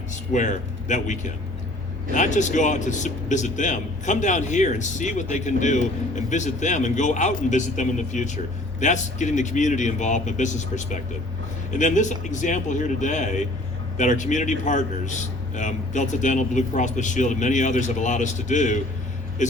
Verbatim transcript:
Square that weekend. Not just go out to visit them, come down here and see what they can do and visit them and go out and visit them in the future. That's getting the community involved from a business perspective. And then this example here today that our community partners, um, Delta Dental, Blue Cross Blue Shield, and many others have allowed us to do